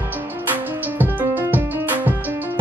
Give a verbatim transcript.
(no speech)